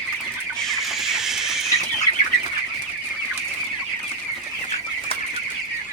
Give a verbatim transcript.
(no speech)